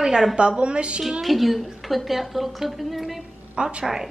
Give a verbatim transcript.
We got a bubble machine. Could you put that little clip in there maybe? I'll try.